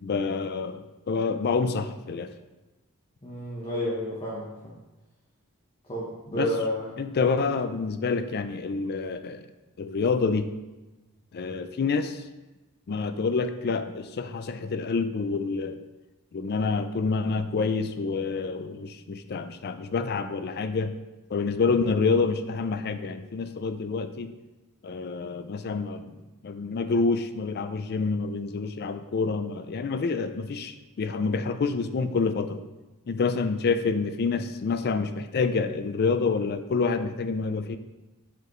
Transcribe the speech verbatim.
ب... ب- بعوم صح في الاخر. امم ايوه ايوه فاهم فاهم. طب بس آه، انت بقى بالنسبه لك يعني ال... الرياضه دي، آه، في ناس ما تقول لك لا الصحه صحه القلب، وال... وان انا طول ما انا كويس و- ومش مش تع... مش تع... مش بتعب ولا حاجه، فبالنسبه له ان الرياضه مش اهم حاجه. يعني في ناس لغايه دلوقتي آه، مثلا ما ما ما جروش، ما بيلعبوش جيم، ما بينزلوش يلعبوا كوره، ما... يعني ما فيش ما فيش بيح... ما بيحركوش جسمهم كل فتره. انت مثلا شايف ان في ناس مثلا مش محتاجه الرياضه، ولا كل واحد محتاج انه يبقى فيه؟